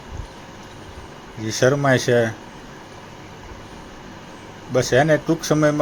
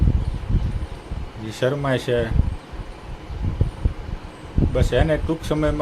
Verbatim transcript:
જે શરમાય છે, બસ એને ટૂંક સમયમાં